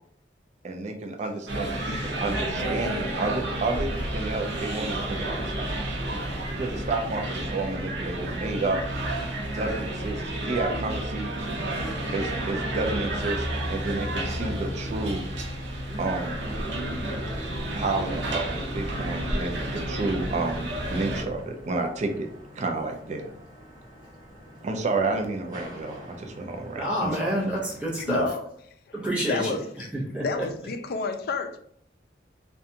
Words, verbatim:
and they can understand understanding of it, of it, and you know, they want to put it on the stock. Because the stock market is all manipulated, made up, doesn't exist. Fiat currency is, is, doesn't exist, and then they can see the true um, power of Bitcoin and the true um, nature of it when I take it kind of like that. I'm sorry, I didn't mean to rant, though. I just went on a rant. Nah, man, that's good stuff. Appreciate it. That was Bitcoin Church.